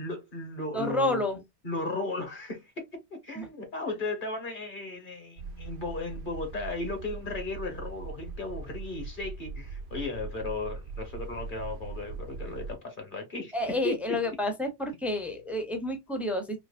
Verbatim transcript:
Lo, lo, Los lo, rolos. Los rolos. Ah, ustedes estaban en, en, en Bo- en Bogotá, ahí lo que hay un reguero de rolo, gente aburrida y seca. Oye, pero nosotros nos quedamos como que, pero ¿qué es lo que está pasando aquí? Eh, eh, lo que pasa es porque eh, es muy curioso.